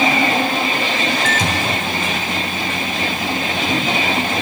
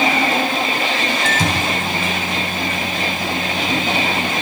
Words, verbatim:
(no speech)